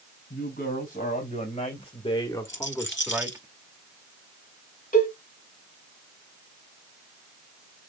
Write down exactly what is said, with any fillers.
You girls are on your ninth day of hunger strike.